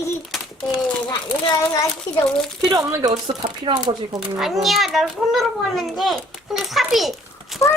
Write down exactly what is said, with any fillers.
네, 아니야, 필요 없는. 필요 없는 게 어디서 다 필요한 거지, 거기. 아니야, 난 손으로 보면 돼. 근데 삽이